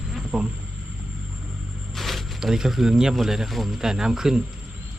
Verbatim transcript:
ผมตอนนี้ก็คือเงียบหมดเลยนะครับผมแต่น้ำขึ้น